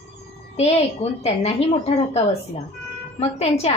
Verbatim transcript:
ते ऐकून त्यांनाही मोठा धक्का बसला. मग त्यांच्या